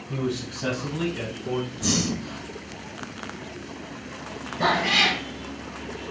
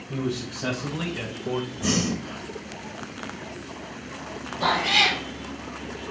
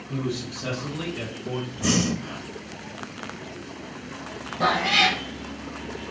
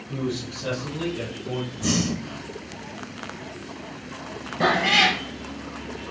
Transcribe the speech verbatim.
who was successively escorted